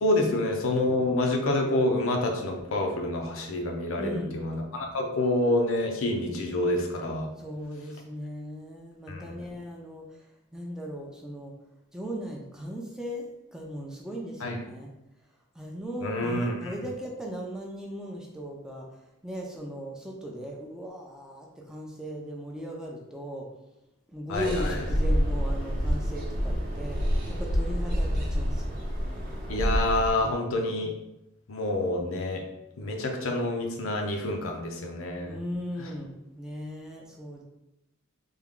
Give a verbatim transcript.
そうですよね。その間近でこう馬たちのパワフルな走りが見られるっていうのはなかなかこうね、非日常ですから。そうですね。またね、うん。あの、なんだろう、その、場内の歓声がものすごいんですはい。よね。あうーの、あれ、あれだん。けやっぱり何万人もの人がね、その、外で、うわーって歓声で盛り上がると、もうゴはいはール直前のあの歓声とかって、やっぱ鳥肌立ちます。い。いやー、本当に、もうね、めちゃくちゃ濃密なにふんかんですようーね。ん、ねえ、そう